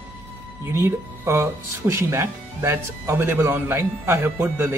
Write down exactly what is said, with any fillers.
you need a sushi mat that's available online. I have put the link